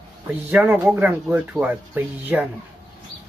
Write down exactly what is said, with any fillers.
ભૈયાનો programme ગોઠવો, ભૈયાનો